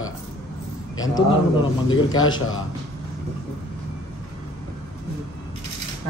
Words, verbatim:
ఎంత ఉందనుకుంటున్నావు మన దగ్గర క్యాషా?